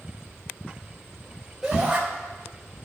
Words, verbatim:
(no speech)